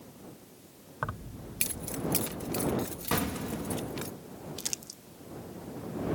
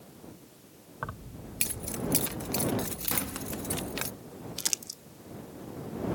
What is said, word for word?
(no speech)